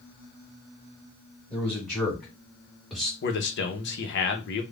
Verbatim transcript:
There was a jerk. A, Were the stones he had real?